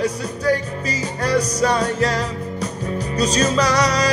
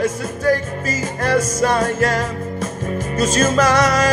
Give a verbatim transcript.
Take me as I am, 'cause you're mine.